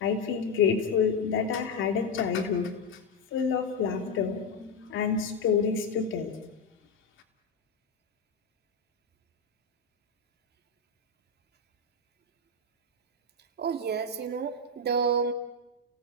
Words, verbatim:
I feel grateful that I had a childhood full of laughter and stories to tell. Oh yes, you know the